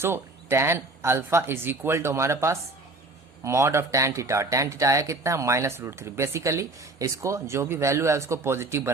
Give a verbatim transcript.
So tan alpha is equal to हमारे पास mod of tan theta, tan theta आया कितना minus root three. Basically इसको जो भी वैल्यू है उसको पॉजिटिव